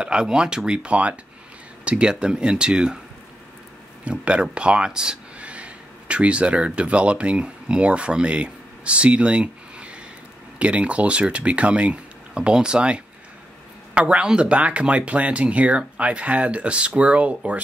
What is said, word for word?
I want to repot to get them into, you know, better pots, trees that are developing more from a seedling, getting closer to becoming a bonsai. Around the back of my planting here, I've had a squirrel or